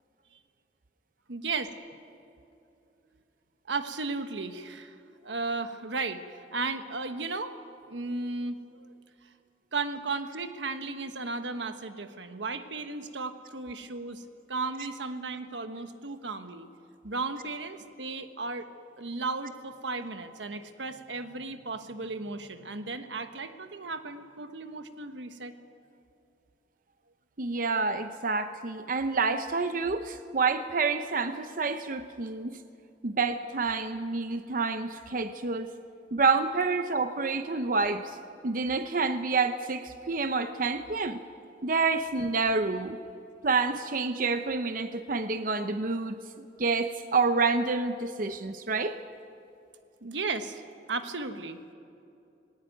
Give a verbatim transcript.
Yes, absolutely. Uh, right. And, uh, you know, mm, Con- conflict handling is another massive difference. White parents talk through issues calmly, sometimes almost too calmly. Brown parents, they are loud for five minutes and express every possible emotion and then act like nothing happened. Total emotional reset. Yeah, exactly. And lifestyle rules? White parents emphasize routines, bedtime, mealtime, schedules. Brown parents operate on vibes. Dinner can be at six p m or ten p m. There is no rule. Plans change every minute depending on the moods, guests, or random decisions, right? Yes, absolutely.